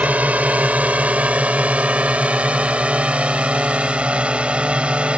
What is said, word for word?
(no speech)